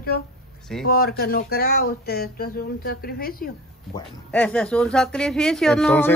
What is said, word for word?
Sí. Porque no crea usted, esto es un sacrificio. Bueno. Ese es un sacrificio. Entonces, no.